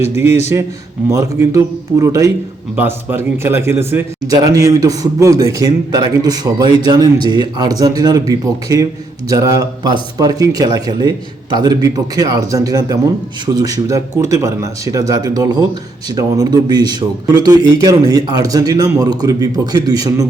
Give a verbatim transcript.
দিকে এসে মরক্কো কিন্তু পুরোটাই বাস পার্কিং খেলা খেলেছে। যারা নিয়মিত ফুটবল দেখেন তারা কিন্তু সবাই জানেন যে আর্জেন্টিনার বিপক্ষে যারা বাস পার্কিং খেলা খেলে তাদের বিপক্ষে আর্জেন্টিনা তেমন সুযোগ সুবিধা করতে পারে না, সেটা জাতীয় দল হোক সেটা অনূর্ধ্ব বিশ হোক। মূলত এই কারণেই আর্জেন্টিনা মরক্কোর বিপক্ষে দুই শূন্য